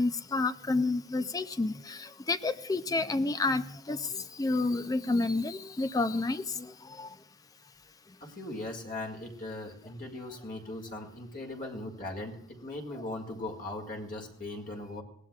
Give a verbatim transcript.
spark conversation. Did it feature any artists you recommended, recognize? A few years, and it uh, introduced me to some incredible new talent. It made me want to go out and just paint on a wall.